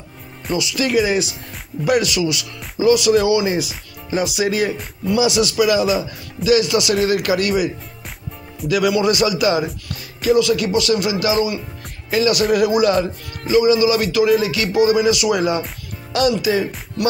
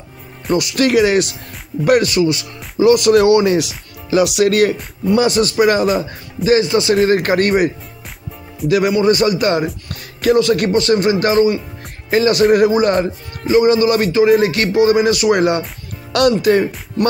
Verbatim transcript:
Los Tigres versus los Leones, la serie más esperada de esta Serie del Caribe. Debemos resaltar que los equipos se enfrentaron en la serie regular, logrando la victoria del equipo de Venezuela ante